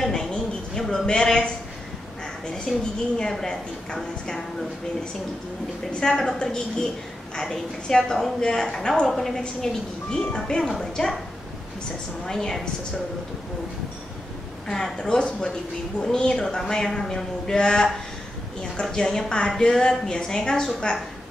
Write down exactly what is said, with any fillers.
Nah ini giginya belum beres. Nah beresin giginya berarti. Kalau yang sekarang belum beresin giginya, diperiksa ke dokter gigi ada infeksi atau enggak. Karena walaupun infeksinya di gigi, tapi yang ngebaca bisa semuanya, bisa seluruh tubuh. Nah terus buat ibu-ibu nih, terutama yang hamil muda, yang kerjanya padat, biasanya kan suka